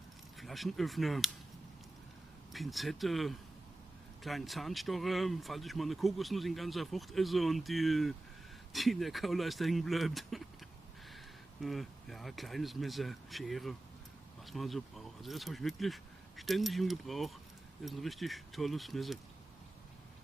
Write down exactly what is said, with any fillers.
Flaschenöffner, Pinzette, kleinen Zahnstocher, falls ich mal eine Kokosnuss in ganzer Frucht esse und die, die in der Kauleiste hängen bleibt. Ja, kleines Messer, Schere, was man so braucht. Also das habe ich wirklich ständig im Gebrauch. Das ist ein richtig tolles Messer.